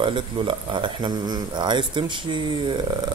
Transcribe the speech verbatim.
قالت له لا احنا عايز تمشي